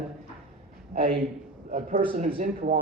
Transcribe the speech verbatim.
a, a person who's in Kiwanis